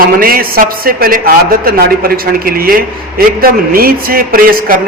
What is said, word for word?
हमने सबसे पहले आदत नाड़ी परीक्षण के लिए एकदम नीचे प्रेस कर लो।